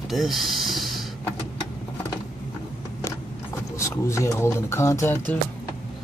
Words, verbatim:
this. A couple of screws here holding the contactor.